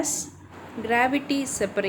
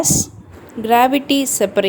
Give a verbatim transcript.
as gravity separation.